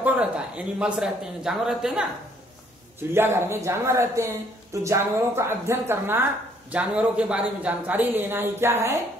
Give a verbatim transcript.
कौन रहता है? एनिमल्स रहते हैं, जानवर रहते हैं ना, चिड़ियाघर में जानवर रहते हैं। तो जानवरों का अध्ययन करना, जानवरों के बारे में जानकारी लेना ही क्या है?